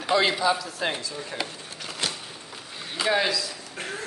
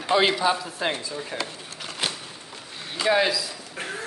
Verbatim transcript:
Oh, you popped the things, okay. You guys